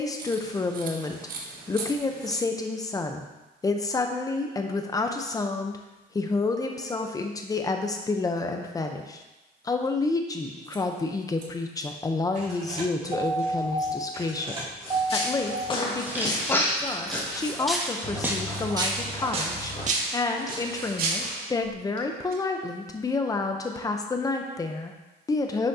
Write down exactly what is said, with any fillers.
He stood for a moment, looking at the setting sun. Then suddenly, and without a sound, he hurled himself into the abyss below and vanished. "I will lead you," cried the eager preacher, allowing his zeal to overcome his discretion. At length, when it became quite dark, she also perceived the lighted cottage, and, entering it, begged very politely to be allowed to pass the night there. He had hoped